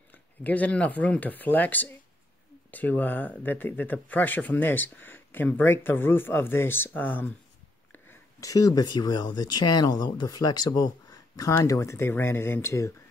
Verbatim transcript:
It gives it enough room to flex to uh, that, the, that the pressure from this can break the roof of this um, tube, if you will, the channel, the, the flexible conduit that they ran it into.